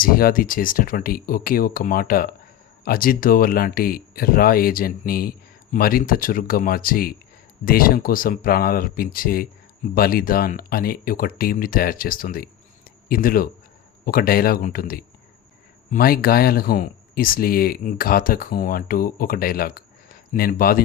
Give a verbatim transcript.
Jihadi చేసినటువంటి ఒకే ఒక మాట అజిత్ దోవల్ లాంటి రా ఏజెంట్ని మరింత చురుగ్గా మార్చి దేశం కోసం ప్రాణాలు అర్పించే బలిదాన్ అనే ఒక టీంని తయారు చేస్తుంది. ఇందులో ఒక డైలాగ్ ఉంటుంది, మై గాయాల్ హూ ఇస్లియే ఘాతక్ హూ అంటూ ఒక డైలాగ్. నేను బాధి